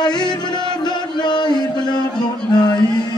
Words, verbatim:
Naive, but I'm not naive, but I'm not naive.